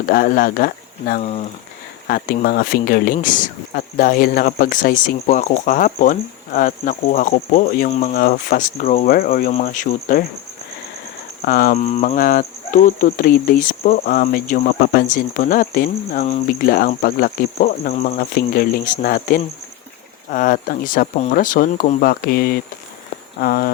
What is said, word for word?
pag-aalaga ng ating mga fingerlings. At dahil nakapag-sizing po ako kahapon at nakuha ko po yung mga fast grower or yung mga shooter, um, mga two to three days po, uh, medyo mapapansin po natin ang biglaang paglaki po ng mga fingerlings natin. At ang isa pong rason kung bakit uh,